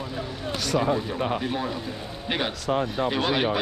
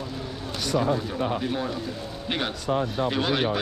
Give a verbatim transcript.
沙特，呢個誒，我嚟。